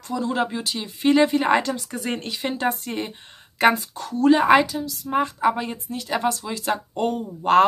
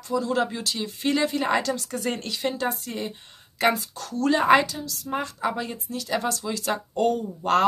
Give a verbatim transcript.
von Huda Beauty viele, viele Items gesehen. Ich finde, dass sie ganz coole Items macht, aber jetzt nicht etwas, wo ich sage, oh wow,